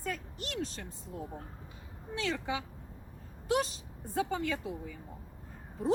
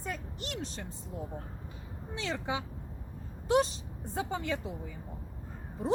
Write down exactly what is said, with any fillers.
іншим словом – нирка. Тож запам'ятовуємо.